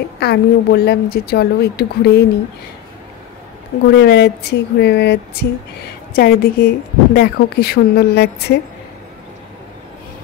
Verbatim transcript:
আমিও বললাম যে চলো একটু ঘুরেই নিই। ঘুরে বেড়াচ্ছি ঘুরে বেড়াচ্ছি চারিদিকে, দেখো কি সুন্দর লাগছে।